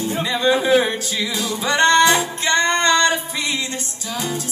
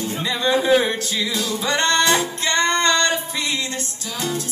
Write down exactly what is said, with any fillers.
never hurt you, but I gotta feed this stuff.